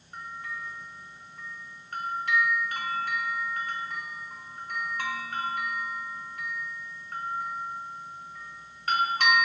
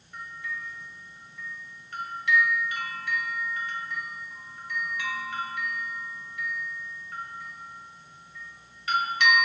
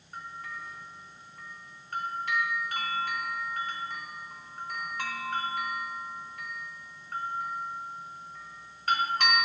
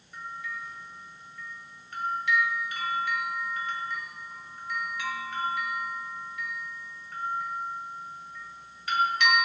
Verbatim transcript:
(no speech)